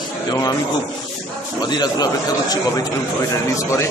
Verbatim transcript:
এবং আমি খুব অধীর আগ্রহে অপেক্ষা করছি কবে ছবিটা রিলিজ করে।